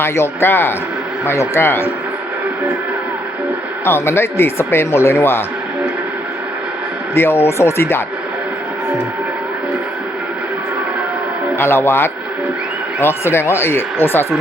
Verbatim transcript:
มาโยก้ามาโยก้าอ้าวมันได้ดีดสเปนหมดเลยนี่ว่าเดียวโซซิดัดอาราวาสอ๋อแสดงว่าไอโอซาซุ